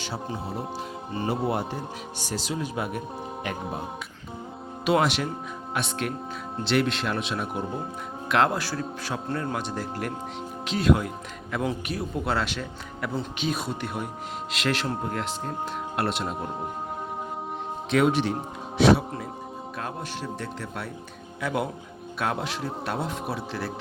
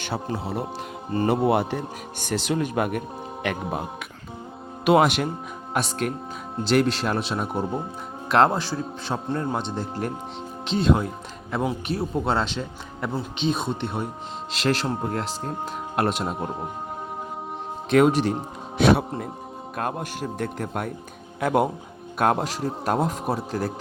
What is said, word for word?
স্বপ্ন হলো নবুয়াতের ছেচল্লিশ ভাগের এক ভাগ। তো আসেন আজকে যে বিষয়ে আলোচনা করব, কাবা শরীফ স্বপ্নের মাঝে দেখলে কি হয় এবং কি উপকার আসে এবং কি ক্ষতি হয় সেই সম্পর্কে আজকে আলোচনা করব। কেউ যদি স্বপ্নে কাবা শরীফ দেখতে পায় এবং কাবা শরীফ তাওয়াফ করতে দেখতে